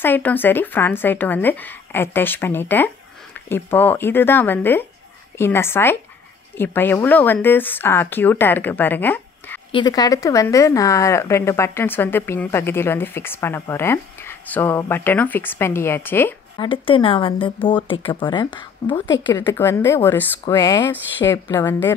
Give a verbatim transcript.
சைட்டும் சரி ஃப்ரண்ட் சைட்டும் வந்து அட்டாச் பண்ணிட்டேன். இப்போது இதுதான் வந்து இன்னர் சைட். இப்போ எவ்வளோ வந்து க்யூட்டாக இருக்குது பாருங்கள். இதுக்கு அடுத்து வந்து நான் ரெண்டு பட்டன்ஸ் வந்து பின் பகுதியில் வந்து ஃபிக்ஸ் பண்ண போகிறேன். ஸோ பட்டனும் ஃபிக்ஸ் பண்ணியாச்சு. அடுத்து நான் வந்து போ தைக்க போகிறேன். போ தைக்கிறதுக்கு வந்து ஒரு ஸ்கொயர் ஷேப்பில் வந்து